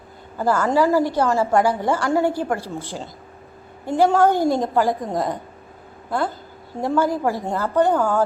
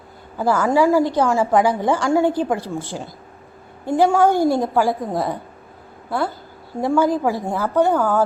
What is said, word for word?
அதான் அன்னன்னைக்கு ஆன படங்களை அன்னன்னைக்கே படித்து முடிச்சிடும். இந்த மாதிரி நீங்கள் பழக்குங்க, ஆ இந்த மாதிரி பழக்குங்க. அப்போ தான்